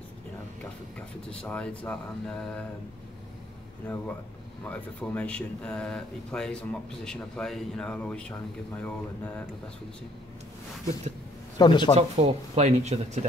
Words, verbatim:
you know, Gaffer, Gaffer decides that, and um, you know, what, whatever formation uh, he plays and what position I play, you know, I'll always try and give my all and uh, my best for the team. With the, with the top four playing each other today.